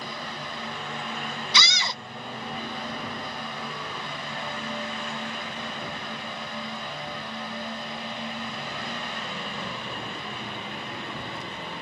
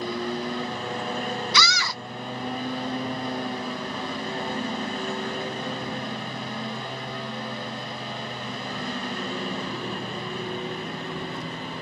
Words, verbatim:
(no speech)